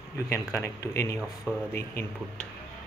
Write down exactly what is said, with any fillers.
you can connect to any of uh, the input.